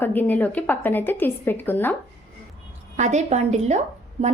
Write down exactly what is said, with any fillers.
ఒక గిన్నెలోకి పక్కనైతే తీసి పెట్టుకుందాం. అదే బాండిల్లో